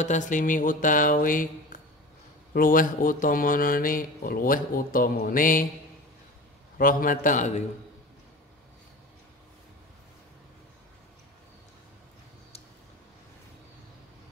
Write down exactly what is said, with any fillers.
taslimi utawi luweh utamane luweh utamane rahmatan azim.